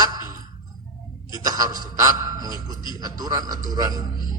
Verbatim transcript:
Tapi kita harus tetap mengikuti aturan-aturan